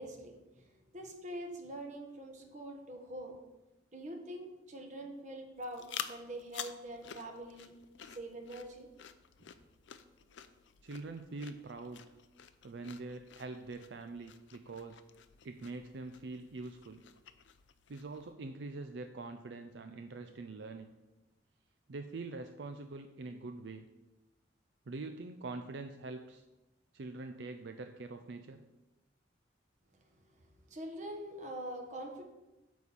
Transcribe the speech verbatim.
This spreads learning from school to home. Do you think children feel proud when they help their family save energy? Children feel proud when they help their family because it makes them feel useful. This also increases their confidence and interest in learning. They feel responsible in a good way. Do you think confidence helps children take better care of nature? Children uh, conf-